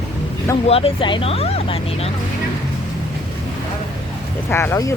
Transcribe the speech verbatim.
น้องบัวไปใส่เนาะบ้านนี้เนาะไปถ่าเราอยู่